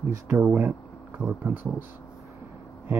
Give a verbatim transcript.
these Derwent color pencils.